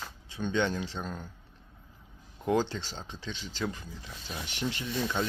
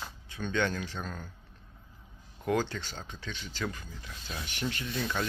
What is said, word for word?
준비한 영상은 고어텍스 아크텍스 점프입니다. 자, 심실링 관련